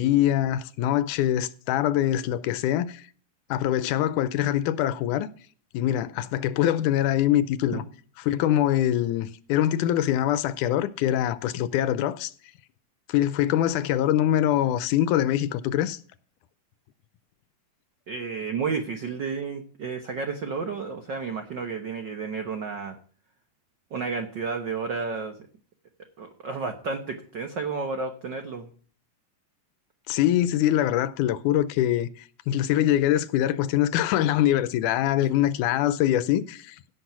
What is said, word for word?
días, noches, tardes, lo que sea, aprovechaba cualquier ratito para jugar y mira, hasta que pude obtener ahí mi título. Fui como el, era un título que se llamaba Saqueador, que era pues lootear drops. Fui, fui como el saqueador número cinco de México, ¿tú crees? Eh, muy difícil de eh, sacar ese logro, o sea, me imagino que tiene que tener una, una cantidad de horas eh, bastante extensa como para obtenerlo. Sí, sí, sí, la verdad, te lo juro que inclusive llegué a descuidar cuestiones como la universidad, alguna clase y así,